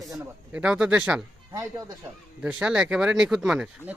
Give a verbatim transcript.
এটাও তো দেশাল? হ্যাঁ, এটাও দেশাল। দেশাল, একেবারে নিখুঁত মানের।